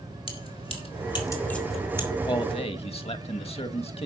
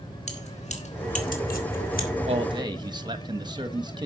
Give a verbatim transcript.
All day he slept in the servants'